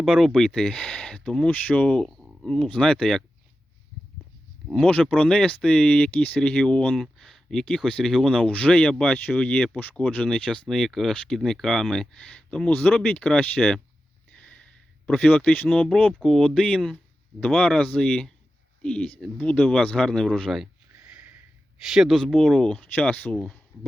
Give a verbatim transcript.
треба робити, тому що, ну, знаєте, як, може пронести якийсь регіон, в якихось регіонах вже, я бачу, є пошкоджений часник шкідниками. Тому зробіть краще профілактичну обробку один-два рази, і буде у вас гарний врожай. Ще до збору часу